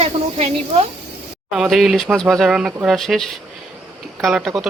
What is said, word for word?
এখন উঠে নিব। আমাদের ইলিশ মাছ ভাজা রান্না করা শেষ। কালারটা কত